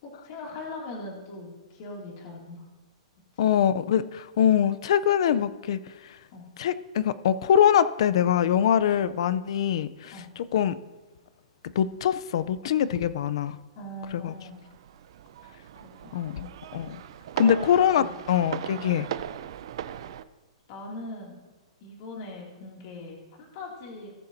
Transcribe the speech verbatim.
꼭 생각하려면은 또 기억이 잘 안 나. 그치? 어, 그- 어, 최근에 막 이렇게 어, 책, 그러니까 어, 코로나 때 내가 영화를 많이 어, 조금 놓쳤어. 놓친 게 되게 많아. 그래가지고, 어, 그렇구나. 어, 어. 근데 코로나, 어, 얘기해. 나는 이번에 본 게 판타지